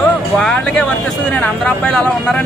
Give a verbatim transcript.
వాళ్ళకే వర్తిస్తుంది. నేను అందరు అబ్బాయిలు అలా ఉన్నారని